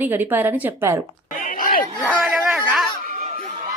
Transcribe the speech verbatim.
గడిపారని చెప్పారు.